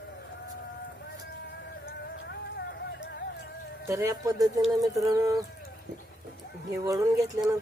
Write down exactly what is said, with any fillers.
तर या पद्धतीनं मित्रांनो हे वळून घेतल्यानंतर